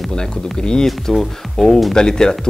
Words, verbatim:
boneco do grito ou da literatura.